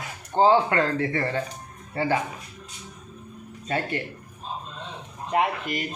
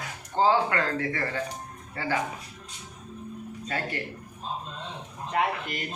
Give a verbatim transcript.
கோபப்பட வேண்டியது வர வேண்டாம். சாக்கி சாக்கி